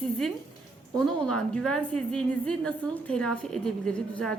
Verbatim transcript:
sizin ona olan güvensizliğinizi nasıl telafi edebilir, düzeltebilir?